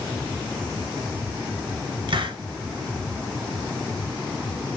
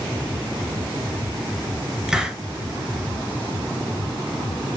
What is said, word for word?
(no speech)